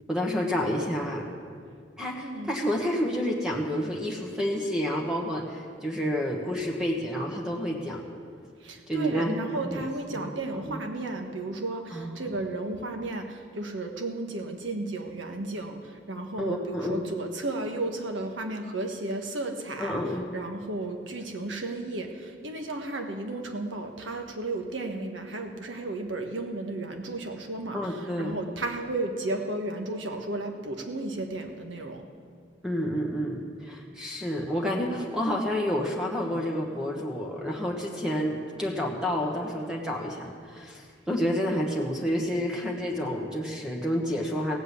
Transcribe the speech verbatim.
我到时候找一下。它它除了它是不是就是讲，比如说艺术分析，然后包括就是故事背景，然后它都会讲。对对，让对，然后它还会讲电影画面，比如说这个人物画面就是中景、近景、远景，然后比如说左侧、右侧的画面和谐、色彩，然后剧情深意。因为像《哈尔的移动城堡》，它除了有电影里面，还有不是还有一本英文的原著小说嘛？然后它还会结合原著小说来补充一些电影的内容。嗯嗯嗯，是我感觉我好像有刷到过这个博主，然后之前就找不到，我到时候再找一下。我觉得真的还挺不错，尤其是看这种就是这种解说哈。